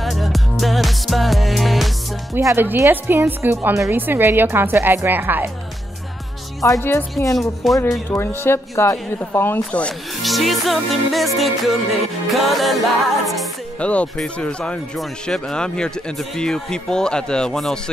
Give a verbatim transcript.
We have a G S P N scoop on the recent radio concert at Grant High. Our G S P N reporter, Jordan Ship, got you the following story. She's something mystical, they call her lights. Hello Pacers, I'm Jordan Ship and I'm here to interview people at the one oh six